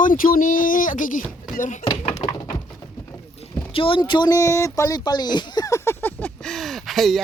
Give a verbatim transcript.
Chunchuni, okay, okay. Chunchuni, pali-pali. Ayan.